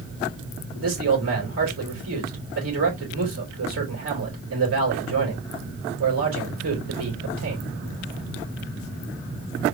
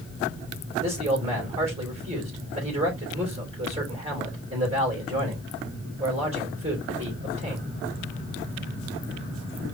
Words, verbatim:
This the old man harshly refused, but he directed Muso to a certain hamlet in the valley adjoining, where lodging and food could be obtained.